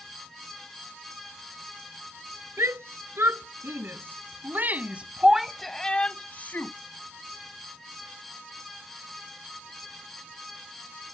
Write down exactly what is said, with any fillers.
Please point and shoot.